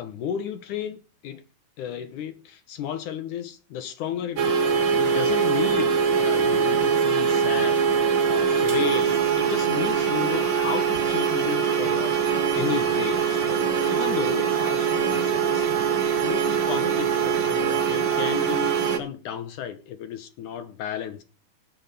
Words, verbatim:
The more you train, it uh, it will small challenges, the stronger it will become. It doesn't need uh, you to feel sad or afraid. It just needs you know how to keep moving forward anyway. So even though uh, small challenges mostly positive for sure, there can be some downside if it is not balanced.